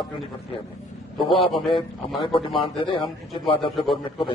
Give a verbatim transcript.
करनी पड़ती है हमें, तो वो आप हमें हमारे को डिमांड दे दें, हम उचित माध्यम से गवर्नमेंट को